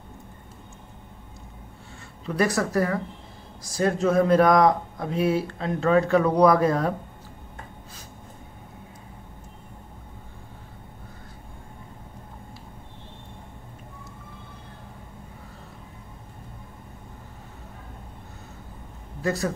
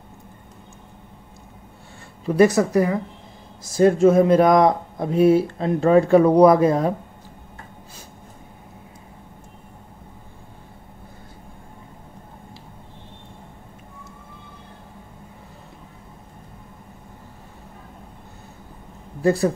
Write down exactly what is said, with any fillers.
तो देख सकते हैं सेट जो है मेरा अभी एंड्रॉयड का लोगो आ गया है। देख सकते